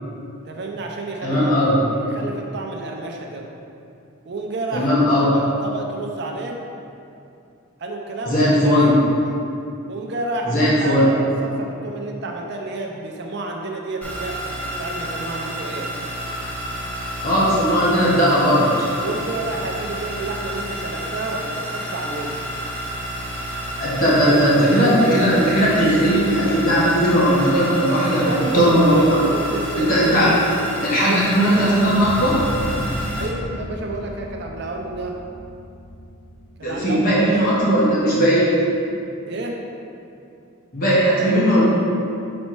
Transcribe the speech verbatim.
انت فاهمني، عشان تمام يخلي اه. يخلي فيه طعم القرمشه كده. وقوم جاي رايح تمام حاطط اه. آه، طبقه رز عليه. حلو الكلام، زي وقوم جاي الفل. رايح تقوم جاي رايح زي موزع الفل. الصلصه التوم اللي انت عملتها، اللي هي بيسموها عندنا ديت الدقه، مش عارف بيسموها عندكم ايه. اه بيسموها عندنا الدقة برضه. تقوم جاي رايح يا سيدي جايب اللحمه اللي انت سلقتها وتحط على الوش. انت انت انت كده انت كده انت كده بتغريني في حته الدعم دي رمضانيه مره واحده بتحطهم. انت انت الحاجه كمان انت هتفضل معاكم. ايوه يا باشا، بقول لك هي كانت عاملاها لهم ده، كانت في عاملاها باقي منه اكل ولا مش باقي؟ ايه. باقي اكل منه ولا؟